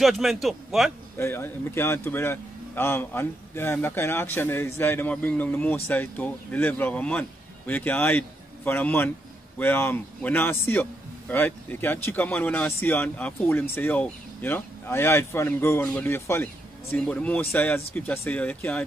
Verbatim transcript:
judgment too. Go on. Hey, I, I can't do better. Um, and um, that kind of action is like them bring down the most side to the level of a man. Where you can hide from a man where um when I see you, right? You can trick a man when I see you and, and fool him, say, yo, you know, I hide from him, go and go do your folly. See, but the most side, as the scripture say, you can't hide.